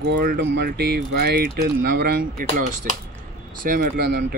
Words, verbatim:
gold multi white Navrang ఇట్లా వస్తాయి same ఎట్లా ఉందంటే